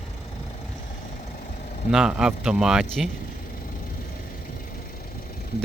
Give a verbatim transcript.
на автоматі.